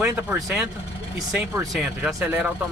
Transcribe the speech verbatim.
cinquenta por cento e cem por cento, já acelera automaticamente.